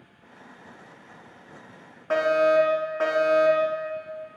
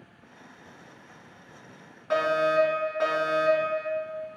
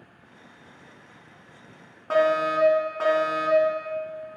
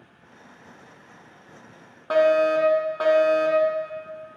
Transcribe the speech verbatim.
(no speech)